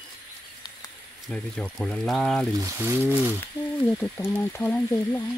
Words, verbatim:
đây cái giò cổ lá la liền chứ ôi giờ tụi tụi mình thâu lên về lại